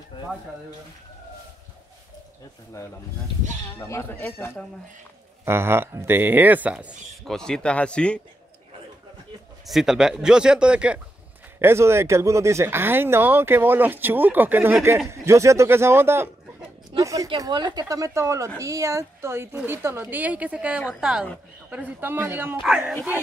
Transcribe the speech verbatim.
Esa es la de la mujer. La más Eso, esa toma. Ajá, de esas cositas así. Sí, tal vez. Yo siento de que eso de que algunos dicen, ay no, que bolos chucos, que no sé qué. Yo siento que esa onda. No, porque bolos que tome todos los días, toditito los días y que se quede botado. Pero si toma, digamos, un día.